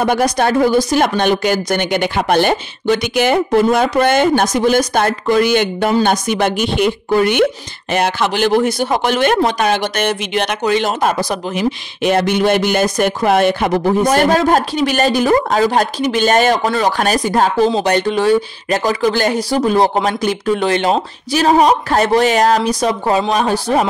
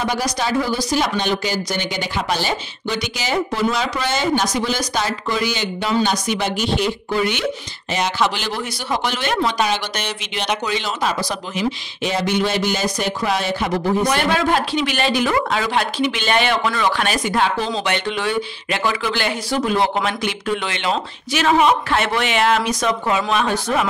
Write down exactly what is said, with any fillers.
বাগা start হৈ গৈছিল আপোনালোকে যেনেকে দেখা পালে গটিকে বনুৱাৰ পৰাই নাচিবলৈ স্টার্ট কৰি একদম নাচি বাগি শেষ কৰি এয়া খাবলৈ বহিছো সকলোৱে মই তাৰ আগতে ভিডিও এটা কৰি লওঁ তাৰ পাছত বহিম এয়া বিলুৱাই বিলাইছে খোৱাই খাব বহিছে মই বাৰু ভাতখিনি বিলাই দিলো আৰু ভাতখিনি বিলাই অকনো ৰখা নাই সিধা আকৌ মোবাইলটো লৈ ৰেকৰ্ড কৰিবলৈ আহিছো বুলু অকমান ক্লিপটো লৈ লওঁ যি নহওক খাইবই এয়া আমি সব ঘৰমুৱা হৈছো